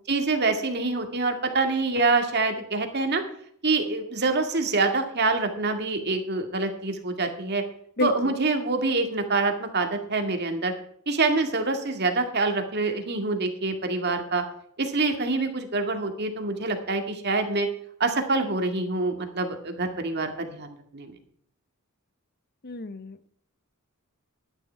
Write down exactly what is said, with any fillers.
चीज़ें वैसी नहीं होती हैं और पता नहीं या शायद कहते हैं ना कि ज़रूरत से ज़्यादा ख़्याल रखना भी एक गलत चीज़ हो जाती है। तो बिल्कुल। मुझे वो भी एक नकारात्मक आदत है मेरे अंदर कि शायद मैं ज़रूरत से ज़्यादा ख़्याल रख ले रही हूँ देखिए परिवार का। इसलिए कहीं भी कुछ गड़बड़ होती है तो मुझे लगता है कि शायद मैं असफल हो रही हूँ मतलब घर परिवार का ध्यान रखने में। हुँ।